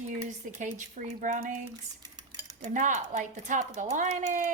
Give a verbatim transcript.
use the cage-free brown eggs. They're not like the top of the line eggs.